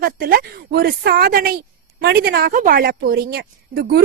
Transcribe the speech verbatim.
ஒரு சாதனை மனிதனாக வாழ போறீங்க. இந்த குரு